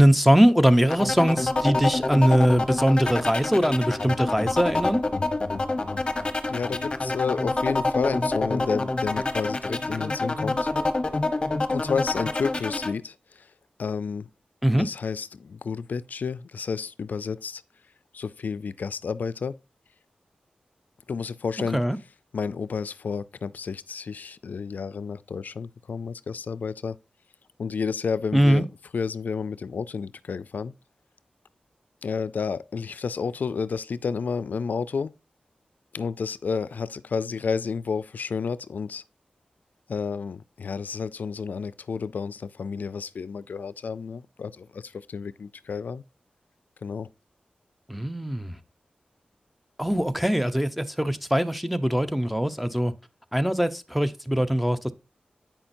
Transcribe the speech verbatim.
'Nen Song oder mehrere Songs, die dich an 'ne besondere Reise oder an 'ne bestimmte Reise erinnern? Ja, da gibt's, äh, auf jeden Fall einen Song, der der mir quasi direkt in den Sinn kommt. Und zwar ist es ein türkisches Lied. Ähm, Mhm. das heißt Gurbetçi, das heißt übersetzt so viel wie Gastarbeiter. Du musst dir vorstellen, Okay. mein Opa ist vor knapp sechzig, äh, Jahren nach Deutschland gekommen als Gastarbeiter. Und jedes Jahr, wenn wir Mhm. früher sind wir immer mit dem Auto in die Türkei gefahren. Äh, da lief das Auto äh, das Lied dann immer im Auto und das, äh, hat quasi die Reise irgendwo auch verschönert und, ähm, ja, das ist halt so 'n so 'ne Anekdote bei uns in der Familie, was wir immer gehört haben, ne, also als wir auf dem Weg in die Türkei waren. Genau. Hm. Oh, okay. Also jetzt jetzt höre ich zwei verschiedene Bedeutungen raus. Also, einerseits höre ich jetzt die Bedeutung raus, dass